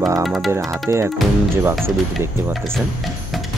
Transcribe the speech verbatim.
বা আমাদের হাতে এখন যে বাক্স দুটি দেখতে পাচ্ছেন